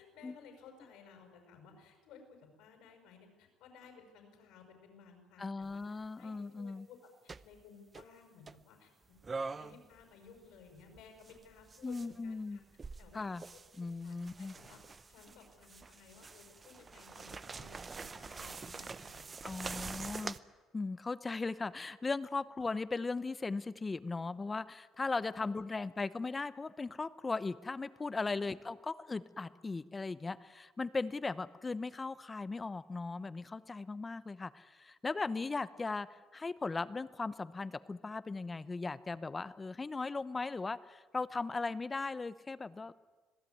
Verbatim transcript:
แม่ก็เลยเข้าใจเรา แต่ถามว่าช่วยคุยกับป้าได้ไหมเนี่ย ก็ได้เป็นครั้งคราว เป็น เป็นบางครั้อ๋อ ง แต่ว่าไมเอ่ได้ช่วยอ ๆ พูดแบบในมุมกว้าง เหมือนแบบว่า อย่าให้ป้ามายุ่งเลย อย่างเงี้ย แม่ก็ไม่กล้าพูอืดเหมือนกันม ค่ะ แต่ๆ คว่่า ะ อืสุดท้ายม อะฉันแบบตัดสินใจว่า เออ จะพูดยังไงดี อ๋อ อืม เข้าใจเลยค่ะ เรื่องครอบครัวนี้เป็นเรื่องที่ เซนซิทิฟ เนาะ เพราะว่าถ้าเราจะทำรุนแรงไปก็ไม่ได้ เพราะว่าเป็นครอบครัวอีก ถ้าไม่พูดอะไรเลยเราก็อึดอัดอีก อะไรอย่างเงี้ย มันเป็นที่แบบแบบกลืนไม่เข้าคายไม่ออกเนาะ แบบนี้เข้าใจมาก ๆ เลยค่ะ แล้วแบบนี้อยากจะให้ผลลัพธ์เรื่องความสัมพันธ์กับคุณป้าเป็นยังไง? คืออยากจะแบบว่า เออ ให้น้อยลงไหม? หรือว่าเราทำอะไรไม่ได้เลย แค่แบบว่า